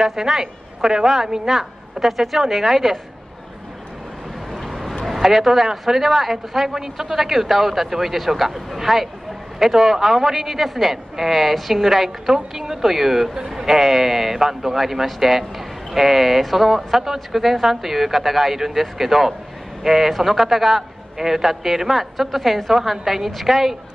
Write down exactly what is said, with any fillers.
出せない、これはみんな私たちの願いです。ありがとうございます。それでは、えっと、最後にちょっとだけ歌を歌ってもいいでしょうか。はい、えっと、青森にですね、えー、シングライクトーキングという、えー、バンドがありまして、えー、その佐藤筑前さんという方がいるんですけど、えー、その方が、えー、歌っている、まあ、ちょっと戦争反対に近い